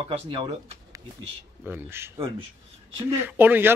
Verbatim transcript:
Bakarsın yavru gitmiş. Ölmüş. Ölmüş. Şimdi onun